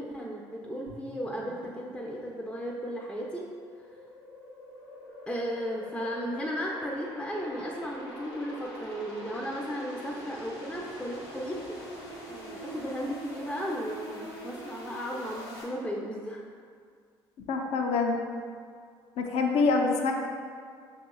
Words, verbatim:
كانت بتقول فيه وقابلتك انت لقيتك بتغير كل حياتي. آه فمن هنا بقى ابتديت بقى يعني اسمع من كل فتره، يعني لو انا مثلا مسافره او كده ابتديت اخد الهاند فري بقى واسمع بقى اقعد مع مصطفى فيروز. تحفه بجد. بتحبي او تسمعي